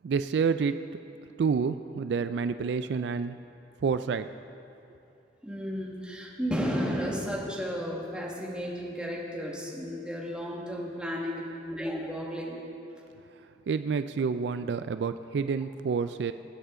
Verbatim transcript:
They shared it too, their manipulation and foresight. Are such uh, fascinating characters. Mm, Their long term planning is mind boggling. It makes you wonder about hidden forces